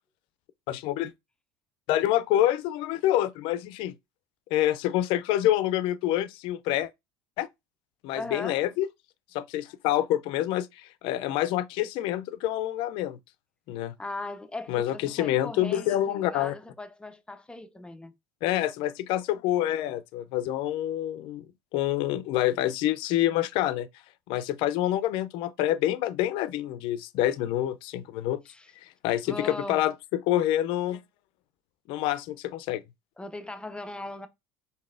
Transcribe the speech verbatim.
Acho que mobilidade é uma coisa, alongamento é outra. Mas, enfim, é, você consegue fazer um alongamento antes, sim, um pré, né? Mas uhum. bem leve, só para você esticar o corpo mesmo, mas é, é mais um aquecimento do que um alongamento, né? Ah, é mais um aquecimento do que alongar. Você pode se machucar feio também, né? É, você vai esticar seu corpo, é, você vai fazer um... um vai vai se, se machucar, né? Mas você faz um alongamento, uma pré bem, bem levinho, de dez minutos, cinco minutos. Aí você Vou... fica preparado para você correr no, no máximo que você consegue. Vou tentar fazer um alongamento